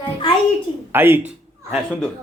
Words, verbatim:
আইইটি আইইটি হ্যাঁ সুন্দর।